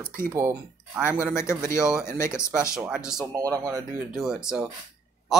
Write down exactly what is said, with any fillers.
people, I'm going to make a video and make it special. I just don't know what I'm going to do to do it. So